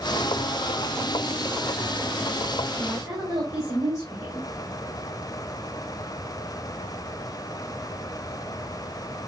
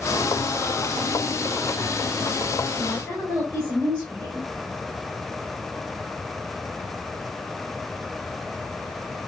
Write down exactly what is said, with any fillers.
Matar pelo aquecimento superior.